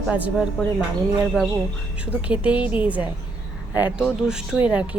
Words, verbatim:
পাঁচবার করে মামুনি আর বাবু শুধু খেতেই দিয়ে যায়। এত দুষ্টু এরা কি